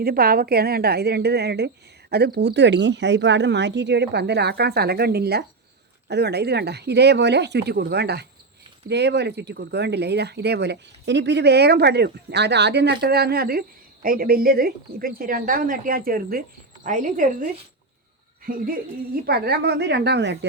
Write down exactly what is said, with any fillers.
ഇത് പാവക്കയാണ് കണ്ട. ഇത് രണ്ട് നേരിട്ട് അത് പൂത്ത് തുടങ്ങി. അതിപ്പോൾ അവിടെ നിന്ന് മാറ്റിയിട്ട് ഇവിടെ പന്തലാക്കാൻ സ്ഥലം കണ്ടില്ല. അതുകൊണ്ടാ ഇത് കണ്ട ഇതേപോലെ ചുറ്റി കൊടുക്കുക. കണ്ട ഇതേപോലെ ചുറ്റി കൊടുക്കുക. കണ്ടില്ല ഇതാ ഇതേപോലെ. ഇനിയിപ്പോൾ ഇത് വേഗം പടരും. അത് ആദ്യം നട്ടതാണ് അത് അതിൻ്റെ വലിയത്. ഇപ്പം രണ്ടാമത് നട്ടിയാൽ ചെറുത്, അതിലും ചെറുത്. ഇത് ഈ പടരാൻ പോകുന്നത് രണ്ടാമത് നട്ടിയ